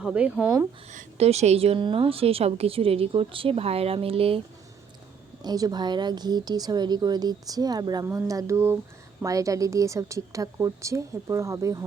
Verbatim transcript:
হবে হোম, তো সেই জন্য সে সব কিছু রেডি করছে। ভাইয়েরা মিলে এই যে ভাইয়েরা ঘি টি সব রেডি করে দিচ্ছে, আর ব্রাহ্মণ দাদু মালি টালি দিয়ে সব ঠিকঠাক করছে। এরপর হবে হোম।